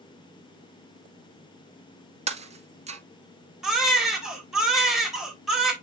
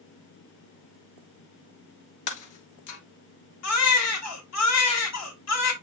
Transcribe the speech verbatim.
(no speech)